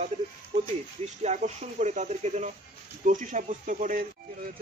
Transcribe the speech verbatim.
তাদের প্রতি দৃষ্টি আকর্ষণ করে তাদেরকে যেন দোষী সাব্যস্ত করে রয়েছে।